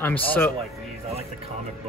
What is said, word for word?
I'm so I also like these. I like the comic book.